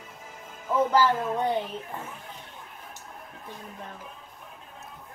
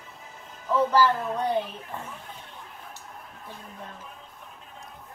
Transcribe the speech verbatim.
Oh, by the way, I'm thinking about